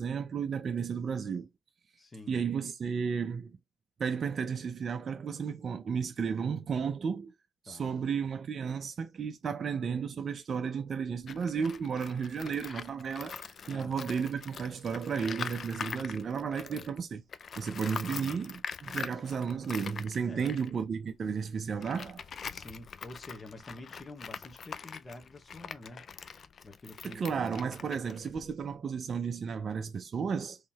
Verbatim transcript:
exemplo, independência do Brasil. Sim. E aí você pede para a inteligência artificial, eu quero que você me, me escreva um conto tá. sobre uma criança que está aprendendo sobre a história de inteligência do Brasil, que mora no Rio de Janeiro, na favela, e a avó dele vai contar a história para ele da inteligência do Brasil. Ela vai lá e cria para você. Você pode imprimir e entregar para os alunos lerem. Você entende é. o poder que a inteligência artificial dá? Sim, ou seja, mas também tira bastante criatividade da sua, né? Daquilo que... Claro, mas, por exemplo, se você está numa posição de ensinar várias pessoas,